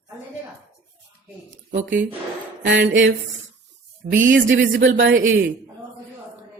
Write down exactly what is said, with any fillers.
Okay, and if B is divisible by A,